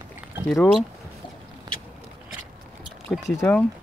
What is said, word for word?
뒤로 끝 지점